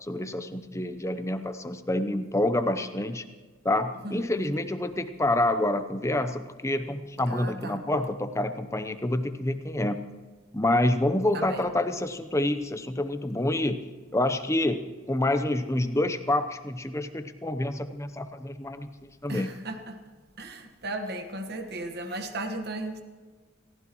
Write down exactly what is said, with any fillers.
sobre esse assunto de, de alimentação. Isso daí me empolga bastante, tá? Infelizmente, eu vou ter que parar agora a conversa, porque estão chamando ah, aqui tá. na porta, tocar a campainha aqui, eu vou ter que ver quem é. Mas vamos voltar ah, a tratar desse assunto aí, que esse assunto é muito bom e eu acho que com mais uns, uns dois papos contigo, acho que eu te convenço a começar a fazer as marmitinhas também. Tá bem, com certeza. Mais tarde, então, a gente